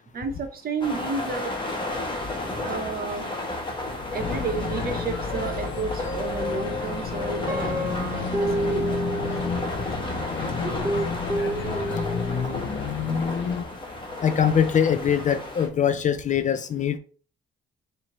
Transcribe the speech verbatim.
And sustain these uh, uh, everyday leadership's uh, efforts uh, long-term soil uh, discipline. I completely agree that uh, gracious leaders need